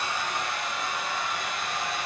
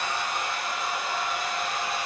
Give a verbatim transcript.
(no speech)